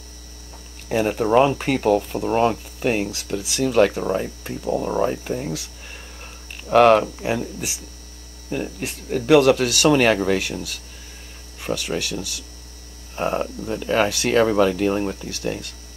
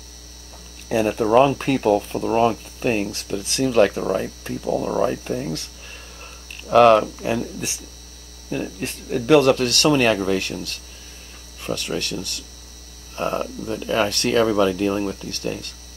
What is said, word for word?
and at the wrong people for the wrong things, but it seems like the right people and the right things. Uh, and this, it builds up. There's so many aggravations, frustrations uh, that I see everybody dealing with these days.